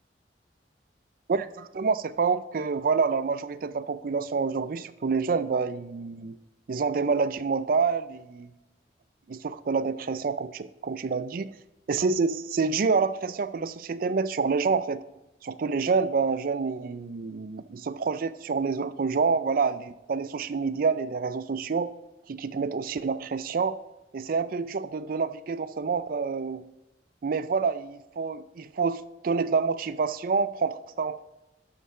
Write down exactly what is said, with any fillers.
Oui, exactement. C'est pas honte que voilà, la majorité de la population aujourd'hui, surtout les jeunes, bah, ils, ils ont des maladies mentales, ils, ils souffrent de la dépression, comme tu, comme tu l'as dit. Et c'est c'est- c'est dû à la pression que la société met sur les gens, en fait. Surtout les jeunes, ben, jeunes, ils, ils se projettent sur les autres gens. Voilà, les, t'as les social media, les, les réseaux sociaux qui, qui te mettent aussi de la pression. Et c'est un peu dur de, de naviguer dans ce monde. euh, mais voilà, il faut, il faut se donner de la motivation, prendre ça